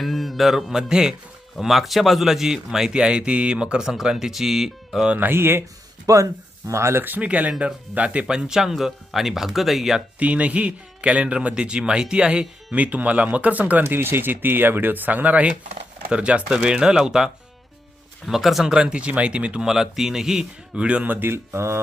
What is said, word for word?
कॅलेंडरमध्ये मागच्या बाजूला जी माहिती आहे ती मकर संक्रांतीची नाही आहे, पण महालक्ष्मी कॅलेंडर, दाते पंचांग आणि भाग्योदय या तीनही कॅलेंडरमध्ये जी माहिती आहे मी तुम्हाला मकर संक्रांतीविषयीची ती या व्हिडिओत सांगणार आहे. तर जास्त वेळ न लावता मकर संक्रांतीची माहिती मी तुम्हाला तीनही व्हिडिओंमधील